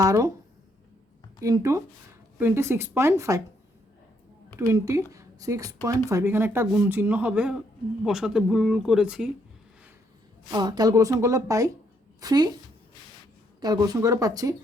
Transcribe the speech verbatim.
বারো into twenty six point five twenty six point five এখানে একটা গুণ চিহ্ন হবে, বসাতে ভুল করেছি। ক্যালকুলেশন করলে পাই থ্রি, ক্যালকুলেশন করে পাচ্ছি